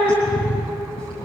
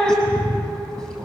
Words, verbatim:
(no speech)